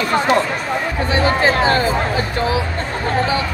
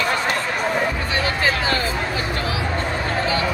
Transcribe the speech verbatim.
Because I looked at the adult